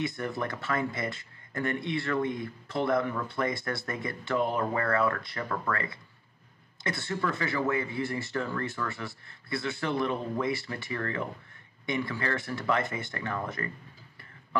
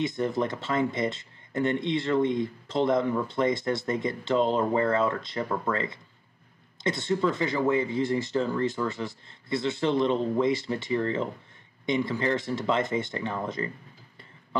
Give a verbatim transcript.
adhesive like a pine pitch, and then easily pulled out and replaced as they get dull or wear out or chip or break. It's a super efficient way of using stone resources because there's so little waste material in comparison to biface technology.